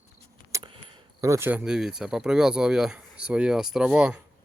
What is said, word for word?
Коротше, дивіться, поприв'язував я свої острова